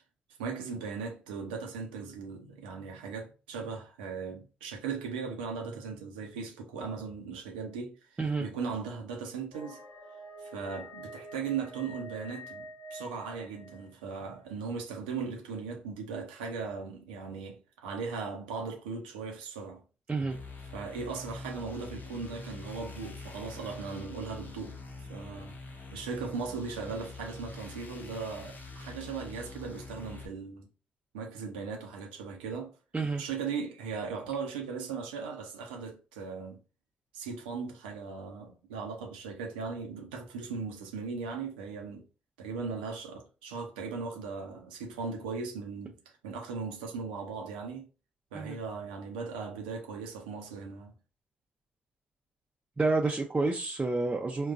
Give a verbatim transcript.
في مراكز البيانات والداتا سنترز، يعني حاجات شبه آه، الشركات الكبيرة بيكون عندها داتا سنترز زي فيسبوك وأمازون. الشركات دي مهم. بيكون عندها داتا سنترز، فبتحتاج إنك تنقل بيانات بسرعة عالية جدا، فإنهم يستخدموا الإلكترونيات دي بقت حاجة يعني عليها بعض القيود شوية في السرعة. مهم. فإيه أسرع حاجة موجودة في الكون ده كان هو الضوء، فخلاص طب إحنا هنقولها بالضوء. فالشركة في مصر دي شغالة في حاجة اسمها ترانسيفر، ده حاجة شبه جهاز كده بيستخدم في مركز البيانات وحاجات شبه كده. مهم. الشركة دي هي يعتبر شركة لسه ناشئة، بس أخدت سيد فند، حاجة لها علاقة بالشركات، يعني بتاخد فلوس من المستثمرين يعني. فهي تقريبا ملهاش شهر، تقريبا واخدة سيد فند كويس من من أكتر من مستثمر مع بعض يعني. فهي مهم. يعني بادئة بداية كويسة في مصر هنا. ده ده شيء كويس، آه، أظن